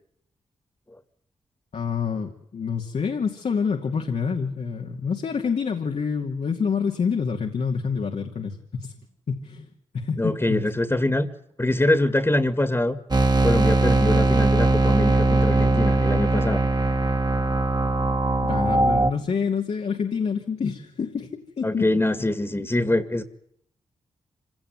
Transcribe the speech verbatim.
Ah, no sé, no estás hablando de la Copa General. Eh, no sé, Argentina, porque es lo más reciente y los argentinos no dejan de bardear con eso. Ok, respuesta final. Porque es que resulta que el año pasado Colombia perdió la final de la Copa América contra Argentina, el año pasado. Ah, no sé, no sé, Argentina, Argentina. Ok, no, sí, sí, sí, sí, fue. Es,